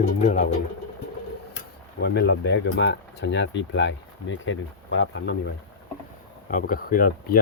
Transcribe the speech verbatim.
nữa là vậy vậy mình là bé cái mà chẳng nhá tí play mấy cái đừng quá phản nó như vậy à bây giờ khi là